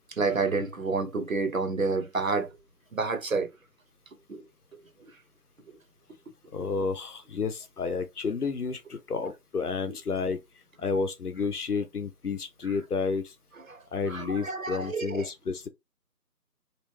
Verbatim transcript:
Like I didn't want to get on their bad bad side. Uh, yes, I actually used to talk to ants like I was negotiating peace treaties. I'd leave crumbs in the specific